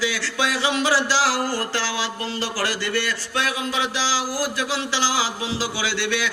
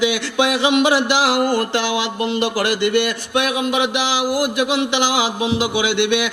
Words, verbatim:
পয়গম্বর দাউদ তেলাওয়াত বন্ধ করে দিবে। পয়গম্বর দাউদ যখন তেলাওয়াত বন্ধ করে দিবে